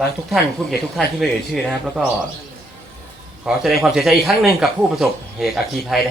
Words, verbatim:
ทุกท่านผู้เกียรติทุกท่านที่ไม่เอ่ยชื่อนะครับแล้วก็ขอแสดงความเสียใจอีกครั้งหนึ่งกับผู้ประสบเหตุอัคคีภัย